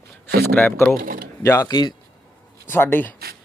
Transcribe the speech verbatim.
subscribe ਕਰੋ ਜਾਂ ਕਿ ਸਾਡੀ